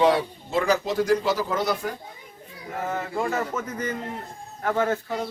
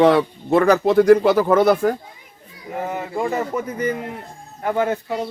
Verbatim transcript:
গরুটার প্রতিদিন কত খরচ আছে? গরুটার প্রতিদিন এভারেজ খরচ